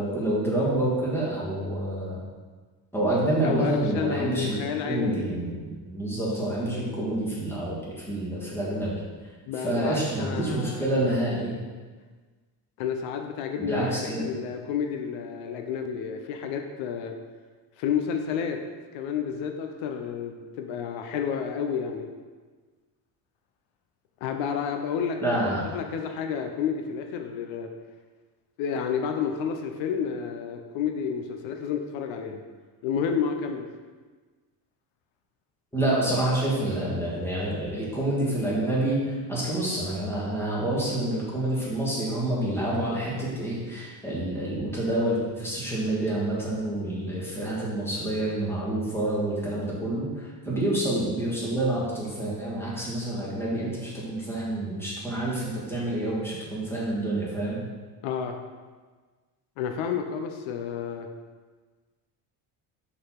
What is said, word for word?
لو دراما وكده او او اجنبي لو عامه، ما اكشن او بحبش خيال علمي. الكوميدي. بالظبط، ما بحبش الكوميدي في العربي، في ال... في الاجنبي. فقشطه، بالعكس، ما عنديش مشكله انا نهائي. انا ساعات بتعجبني بالعكس الحاجات ايه؟ الكوميدي ال- الاجنبي، في حاجات في المسلسلات كمان بالذات اكتر بتبقى حلوة قوي يعني. هبقى هبقى اقول لك ارشح لا. لك كذا حاجة كوميدي في الاخر، يعني بعد ما نخلص الفيلم آه، كوميدي مسلسلات لازم تتفرج عليها. المهم اه كمل. لا بصراحة شايف ال ال ال يعني ال الكوميدي في الأجنبي. أصل بص، أنا أنا أنا واصل إن الكوميدي في المصري هم بيلعبوا على حتة إيه، ال- المتداول في السوشيال ميديا عامة، والإفيهات المصرية المعروفة والكلام ده كله. فبيوصل بيوصل لنا أكتر، فاهم يعني؟ عكس مثلا الأجنبي، أنت مش هتكون فاهم، مش هتكون عارف أنت بتعمل إيه، ومش هتكون فاهم الدنيا، فاهم؟ اه انا فاهمك اه بس آه